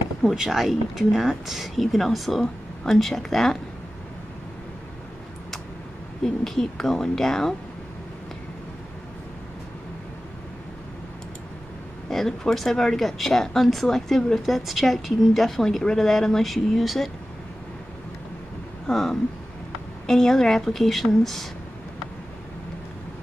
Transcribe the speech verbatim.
which I do not. You can also uncheck that. We can keep going down. And of course I've already got chat unselected, but if that's checked, you can definitely get rid of that unless you use it. Um, any other applications?